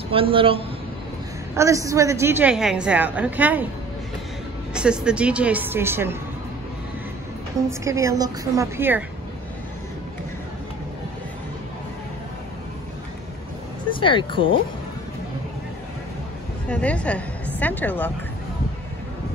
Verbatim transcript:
One little, oh, this is where the D J hangs out. Okay. This is the D J station. Let's give you a look from up here. This is very cool. So there's a center look.